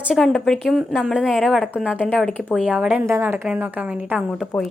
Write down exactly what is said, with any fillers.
കുറച്ച് കണ്ടപ്പോഴേക്കും നമ്മൾ നേരെ വടക്കുന്നാഥൻ്റെ അവിടേക്ക് പോയി. അവിടെ എന്താ നടക്കണതെന്ന് നോക്കാൻ വേണ്ടിയിട്ട് അങ്ങോട്ട് പോയി.